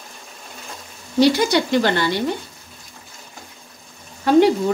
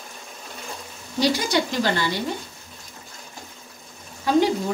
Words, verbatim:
मीठा चटनी बनाने में हमने गुड़